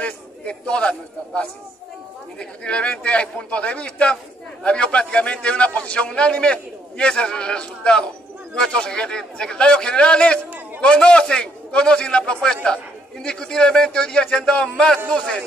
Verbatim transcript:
de todas nuestras bases. Indiscutiblemente hay puntos de vista, ha habido prácticamente una posición unánime y ese es el resultado. Nuestros secretarios generales conocen, conocen la propuesta. Indiscutiblemente hoy día se han dado más luces.